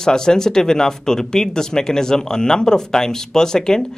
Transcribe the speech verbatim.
are sensitive enough to repeat this mechanism a number of times per second,